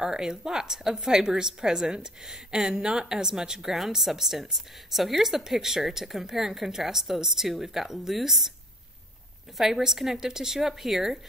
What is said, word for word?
are a lot of fibers present and not as much ground substance. So here's the picture to compare and contrast those two. We've got loose fibrous connective tissue up here,